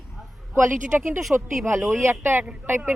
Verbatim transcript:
কোয়ালিটিটা কিন্তু সত্যিই ভালো। ওই একটা এক টাইপের